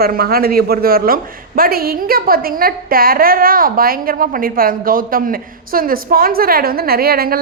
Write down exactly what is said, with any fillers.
மகாநதியை பொறுத்த வரலும். பட் இங்கே பார்த்தீங்கன்னா டெரராக பயங்கரமாக பண்ணியிருப்பார் அந்த கௌதம்னு. ஸோ இந்த ஸ்பான்சர் ஆட் வந்து நிறைய இடங்கள்